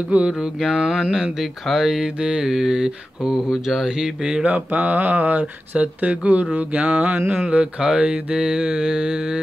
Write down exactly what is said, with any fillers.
गुरु ज्ञान दिखाई दे, हो जाही बेड़ा पार सतगुरु ज्ञान लखाई दे।